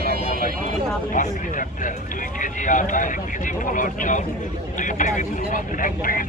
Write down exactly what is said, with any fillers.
দুই কেজি আটা, এক কেজি পোলার চাল, দুই প্যাকেট এক প্যাকেট